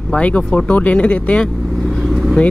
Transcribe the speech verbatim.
भाई को फ़ोटो लेने देते हैं। नहीं